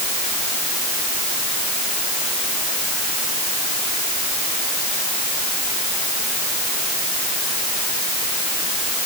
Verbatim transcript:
(no speech)